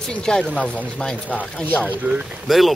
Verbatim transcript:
Vind jij er nou van, is mijn vraag aan jou? Nederland